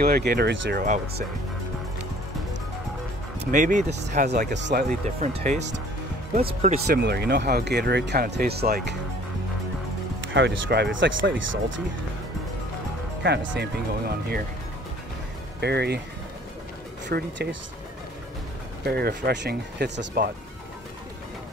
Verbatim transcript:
Gatorade Zero, I would say. Maybe this has like a slightly different taste, but it's pretty similar. You know how Gatorade kind of tastes like, how do I describe it? It's like slightly salty. Kind of the same thing going on here. Very fruity taste, very refreshing, hits the spot.